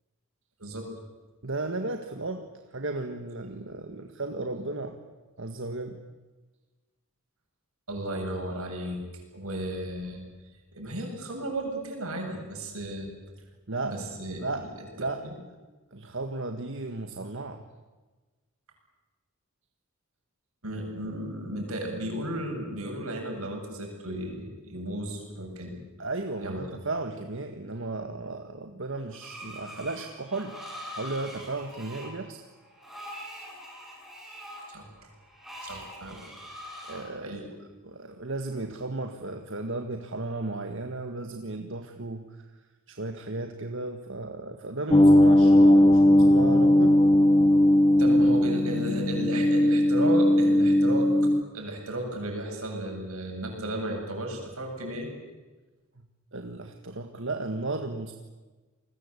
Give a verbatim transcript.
بالظبط. ده نبات في الأرض، حاجة من من من خلق ربنا عز وجل. الله ينور عليك. و ما هي الخمرة برضو كده عادي، بس لا بس لا لا، التدخين. الخمرة دي مصنعة. م- م- انت بيقول بيقولوا العنب لو انت سبته ي- يبوظ ممكن أيوة، ما ده يعمل ضرر. تفاعل كيميائي، إنما ربنا مش ما خلقش الكحول. الكحول ده تفاعل كيميائي بيحصل. صح. صح فعلا. حقيقي. لازم يتخمر في في درجة حرارة معينة، ولازم يتضاف له شوية حاجات كده. ف... فده من صنع الشيطان مش من صنع ربنا. طب ما هو ال ال ال الاحتراق الاحتراق الاحتراق اللي بيحصل للنبتة ده ما يعتبرش تفاعل كيميائي؟ الاحتراق لا، النار